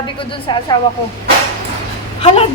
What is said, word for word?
Sabi ko dun sa asawa ko, hala,